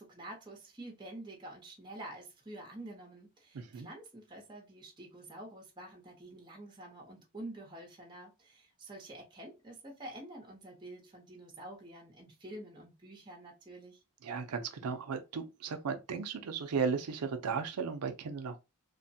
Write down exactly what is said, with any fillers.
Stognathus viel wendiger und schneller als früher angenommen. Mhm. Pflanzenfresser wie Stegosaurus waren dagegen langsamer und unbeholfener. Solche Erkenntnisse verändern unser Bild von Dinosauriern in Filmen und Büchern natürlich. Ja, ganz genau. Aber du, sag mal, denkst du, dass so realistischere Darstellungen bei Kindern auch